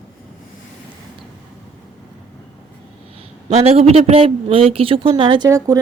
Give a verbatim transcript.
বাঁধাকপিটা প্রায় কিছুক্ষণ নাড়াচাড়া করে